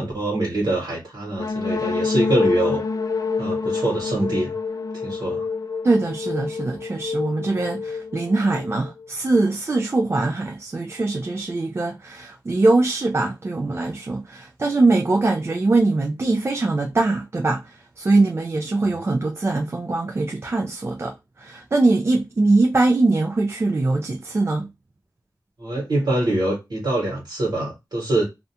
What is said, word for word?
很多美丽的海滩啊之类的，也是一个旅游呃不错的胜地，听说。对的，是的，是的，确实，我们这边临海嘛，四四处环海，所以确实这是一个优势吧，对我们来说。但是美国感觉，因为你们地非常的大，对吧？所以你们也是会有很多自然风光可以去探索的。那你一你一般一年会去旅游几次呢？我一般旅游一到两次吧，都是